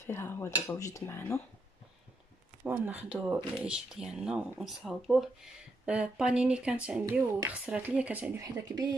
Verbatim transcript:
فيها هو دابا وجد معنا، وناخدو العيش ديالنا ونصاوبوه. بانيني كانت عندي وخسرات ليا، كانت عندي وحده كبيره